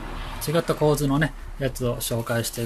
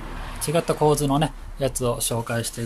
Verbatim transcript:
違った構図のね、やつを紹介して